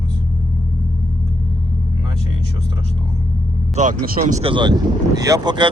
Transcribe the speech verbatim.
Наче нічого страшного. Так, ну що вам сказати, я поки